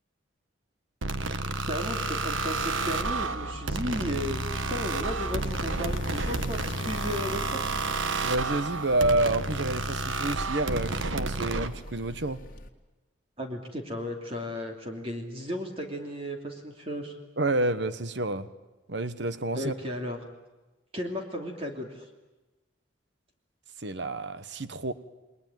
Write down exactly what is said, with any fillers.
Carrément, j'étais en train de penser fermer, et je me suis dit, euh, putain, là, je vois qu'on parle de temps, toi, tu dis avec ça. Vas-y, vas-y, bah, après, j'avais fait Fast and Furious hier, euh, je pense, c'est un petit quiz voiture. Ah, mais putain, tu vas, tu vas, tu vas me gagner dix zéro si t'as gagné Fast and Furious. Ouais, bah, c'est sûr. Vas-y, je te laisse commencer. Ok, alors. Quelle marque fabrique la Golf? C'est la Citro.